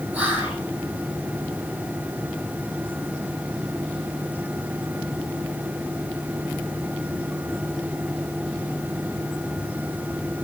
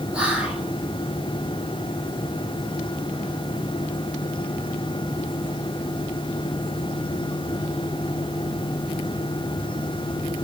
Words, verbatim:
Why?